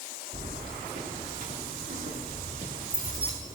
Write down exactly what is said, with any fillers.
(no speech)